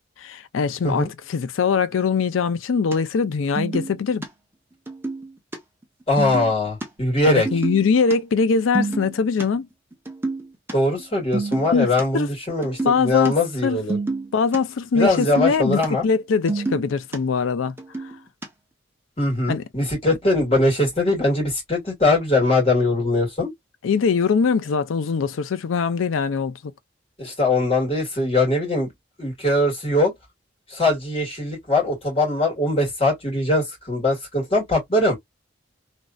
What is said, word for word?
E, Hı şimdi hı. artık fiziksel olarak yorulmayacağım için dolayısıyla dünyayı gezebilirim. Aa, Evet, yürüyerek. yürüyerek bile gezersin. E tabii canım. Doğru söylüyorsun var ya, ben bunu Sırf düşünmemiştim. bazen İnanılmaz iyi sırf olur. bazen sırf Biraz yavaş neşesine olur ama. bisikletle de çıkabilirsin bu arada. Hı hı. Hani Bisikletle bu neşesine değil, bence bisikletle daha güzel madem yorulmuyorsun. iyi de yorulmuyorum ki zaten, uzun da sürse çok önemli değil yani yolculuk. İşte ondan değilse ya, ne bileyim, ülke arası yol, sadece yeşillik var, otoban var, on beş saat yürüyeceksin, sıkın ben sıkıntıdan patlarım.